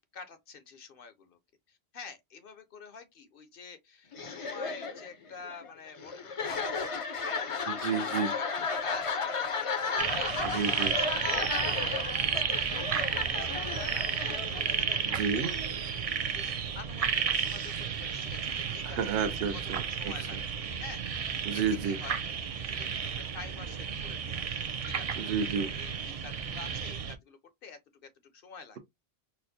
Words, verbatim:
কাটাচ্ছেন সেই সময়গুলোকে। হ্যাঁ, এভাবে করে হয় কি? ওই যে সময়ের যে একটা মানে বন্টনটা করা যায়, হ্যাঁ? জি, যে জি। কয়েকটা কাজ করা যায়, এই জি, কাজগুলো জি। করে কিন্তু বুঝতে পারি যে সময়টা জি। বেশ আনুমানিক একটা সময় বের করতে পারি। ঠিক আছে যে এই সময়টাতে আচ্ছা, আমাদের আচ্ছা, কতক্ষণ সময় আচ্ছা। লাগবে, হ্যাঁ? জি, তখন জি। কি হয়? নিজেকে কিন্তু একটা টাইমার সেট করে ফেলি। ঠিক আছে? জি, জি। যে এই কাজগুলো আছে, এই কাজগুলো করতে এতটুকু, এতটুকু সময় লাগবে।